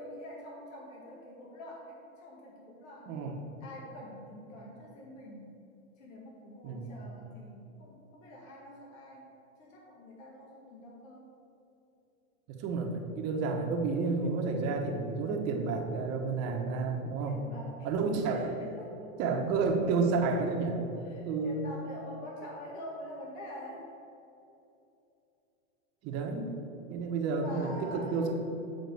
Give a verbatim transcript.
Tôi nghĩ là trong trong cái thời kỳ hỗn loạn ấy, trong thời kỳ hỗn loạn ừ. ai cũng cần phải tính toán cho riêng mình, chứ nếu mà cứ ngồi ừ. chờ thì không, không biết là ai lo cho ai, chưa chắc là người ta lo cho mình đâu cơ. Nói chung là cái đơn giản là lúc ý nếu có xảy ra thì rút hết tiền bạc ra cho ngân hàng ra, đúng không? Và lúc chả chả cơ tiêu xài cái gì nhỉ? Ừ. Thì đấy, thế nên bây giờ là tích cực tiêu xài.